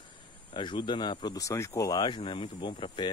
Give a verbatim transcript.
ajuda na produção de colágeno, é muito bom para a pele.